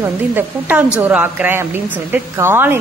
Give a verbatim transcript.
வந்து இந்த கூட்டாஞ்சோறு ஆக்குறேன் அப்படின்னு சொல்லிட்டு காலை